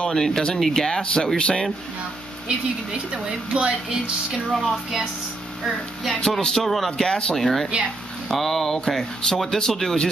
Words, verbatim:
And it doesn't need gas? Is that what you're saying? No. If you can make it that way, but it's going to run off gas. Or, yeah, so it'll still run off gasoline, right? Yeah. Oh, okay. So what this will do is just